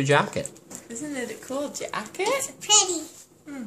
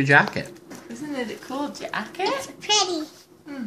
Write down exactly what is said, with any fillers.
Jacket. Isn't it a cool jacket? It's pretty.